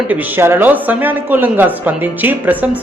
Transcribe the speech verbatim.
విషయాలలో సమయానుకూలంగా స్పందించి ప్రశంస